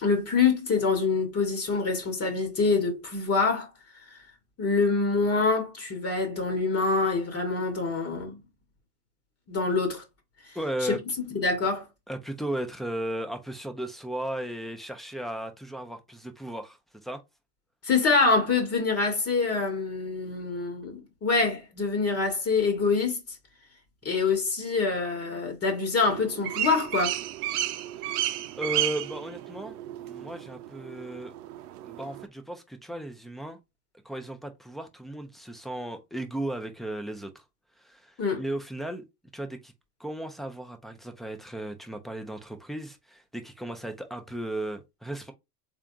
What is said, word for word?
le plus tu es dans une position de responsabilité et de pouvoir, le moins tu vas être dans l'humain et vraiment dans, dans l'autre. Je sais Ouais, pas si tu es d'accord. euh, plutôt être euh, un peu sûr de soi et chercher à toujours avoir plus de pouvoir, c'est ça? C'est ça, un peu devenir assez, euh, ouais, devenir assez égoïste et aussi euh, d'abuser un peu de son pouvoir, quoi. Euh, bah honnêtement, moi j'ai un peu... Bah en fait je pense que tu vois les humains, quand ils ont pas de pouvoir, tout le monde se sent égaux avec euh, les autres. Mais Mm. au final, tu vois, dès qu'ils commencent à avoir, par exemple, à être, euh, tu m'as parlé d'entreprise, dès qu'ils commencent à être un peu euh, responsables,